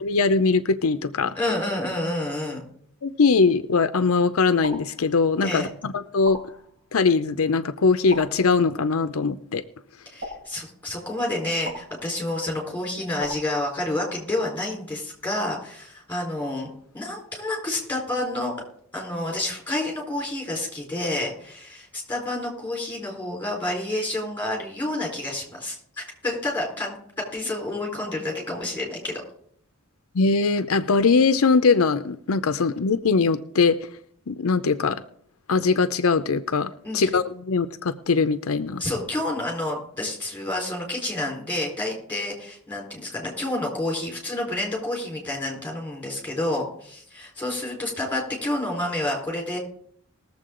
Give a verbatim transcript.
リアルミルクティーとか、うんうんうんうんうん。コーヒーはあんまわからないんですけど、なんかスタええ。バとタリーズでなんかコーヒーが違うのかなと思って。そ、そこまでね、私もそのコーヒーの味がわかるわけではないんですが、あの、なんとなくスタバの、あの、私深入りのコーヒーが好きで、スタバのコーヒーの方がバリエーションがあるような気がします。ただ、か勝手にそう思い込んでるだけかもしれないけど。えー、あ、バリエーションっていうのは、なんかその時期によって、なんていうか、味が違うというか、うん、違う豆を使ってるみたいな。そう、今日のあの、私はそのケチなんで、大抵、なんていうんですかね、今日のコーヒー、普通のブレンドコーヒーみたいなの頼むんですけど、そうするとスタバって今日のお豆はこれで